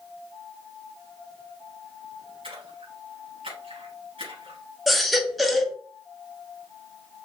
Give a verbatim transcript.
(no speech)